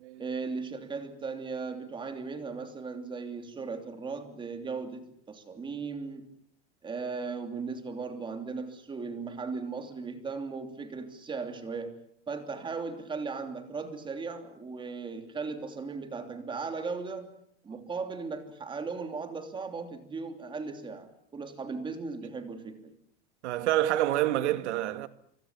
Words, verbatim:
اللي الشركات التانية بتعاني منها، مثلا زي سرعة الرد، جودة التصاميم. آه، وبالنسبة برضو عندنا في السوق المحلي المصري بيهتموا بفكرة السعر شوية. فأنت حاول تخلي عندك رد سريع، وتخلي التصاميم بتاعتك بأعلى جودة، مقابل إنك تحقق لهم المعادلة الصعبة وتديهم أقل سعر. كل أصحاب البيزنس بيحبوا الفكرة دي. آه، فعلا حاجة مهمة جدا.